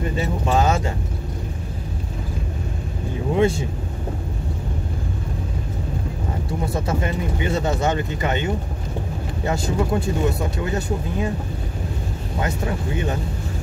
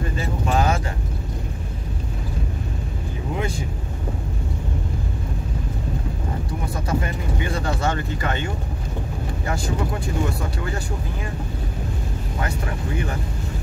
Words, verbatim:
derrubada. E hoje a turma só tá fazendo limpeza das árvores que caiu e a chuva continua, só que hoje a chuvinha mais tranquila, né?